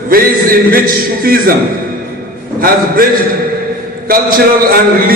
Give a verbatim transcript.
ways in which Sufism has bridged cultural and religious